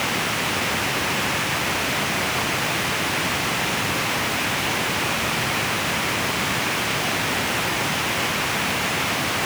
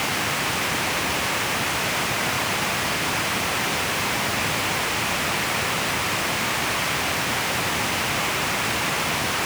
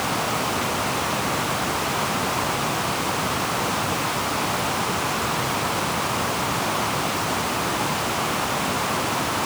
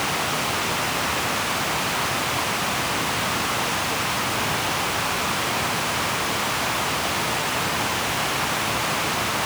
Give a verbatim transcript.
(no speech)